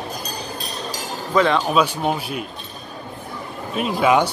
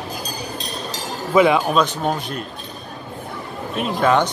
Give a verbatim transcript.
Voilà, on va se manger une glace.